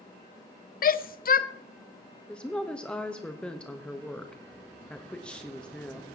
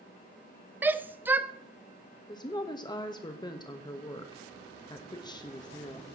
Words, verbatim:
Mister His mother's eyes were bent on her work, at which she was now